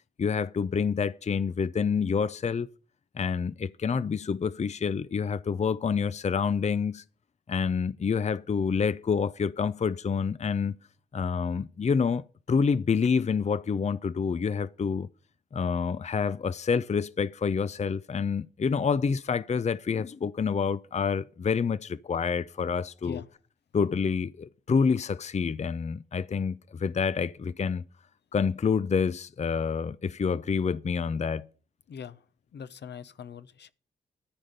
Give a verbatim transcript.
You have to bring that change within yourself, and it cannot be superficial. You have to work on your surroundings, and you have to let go of your comfort zone, and um, you know truly believe in what you want to do. You have to uh, have a self respect for yourself, and you know all these factors that we have spoken about are very much required for us Yeah. to totally truly succeed. And I think with that, I, we can conclude this, uh, if you agree with me on that. Yeah, that's a nice conversation.